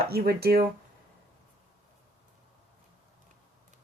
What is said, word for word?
you would do.